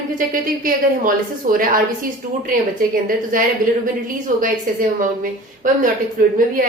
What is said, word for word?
check करते हैं कि अगर हेमोलिसिस हो रहा है, आरबीसी टूट रहे हैं बच्चे के अंदर, तो जाहिर है बिलिरुबिन रिलीज होगा एक्सेसिव अमाउंट में, वो एमनियोटिक फ्लूइड में भी